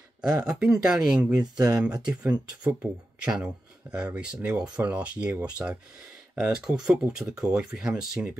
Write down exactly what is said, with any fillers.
Uh, I've been dallying with um, a different football channel uh, recently, or for the last year or so. Uh, it's called Football to the Core. If you haven't seen it